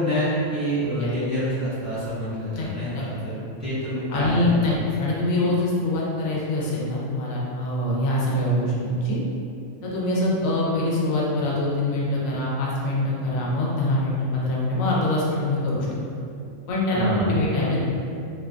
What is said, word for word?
ज्ञान तुम्ही अ, yes. Dangerous असतं असं म्हटलं जातं नक्कीच, नाही का? नक्कीच. तर ते तुम्ही आणि पाळताय का? नक्कीच आणि तुम्ही रोज जर सुरुवात करायची असेल ना तुम्हाला अ, ह्या सगळ्या गोष्टींची, तर तुम्ही असं अ, पहिली सुरुवात करा, दोन तीन मिनिटं करा, पाच मिनिटं करा, मग दहा मिनिटं, पंधरा मिनिटं, मग अर्धा तास पण तुम्ही करू शकता. पण त्याला हां. मोटिव्हेट राहायला तुम्ही.